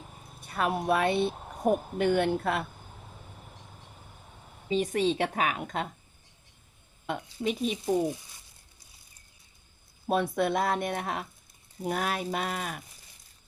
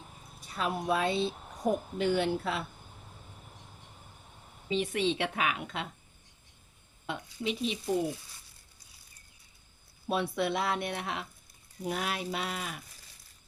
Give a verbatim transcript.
ทำไว้หกเดือนค่ะมีสี่กระถางค่ะวิธีปลูกมอนสเตอร่าเนี่ยนะคะง่ายมาก